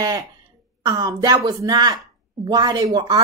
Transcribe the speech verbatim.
um, that was not why they were